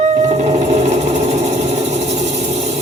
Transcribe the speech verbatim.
(no speech)